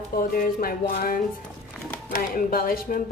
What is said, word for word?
folders, my wands, my embellishment